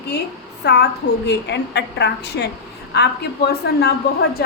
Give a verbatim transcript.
के साथ होगे एंड अट्रैक्शन, आपके पर्सन ना बहुत